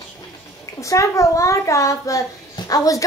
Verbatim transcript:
I'm trying for a walk off, but I was